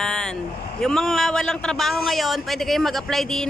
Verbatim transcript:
Yan. Yung mga walang trabaho ngayon, pwede kayong mag-apply din